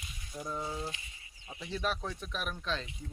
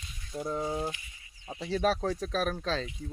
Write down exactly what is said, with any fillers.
तर आता हे दाखवायचं कारण काय की